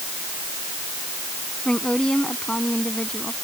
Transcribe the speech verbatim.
Bring odium upon the individual.